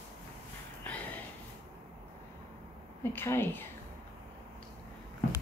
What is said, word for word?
Okay.